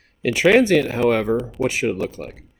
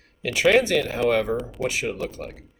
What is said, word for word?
In transient, however, what should it look like?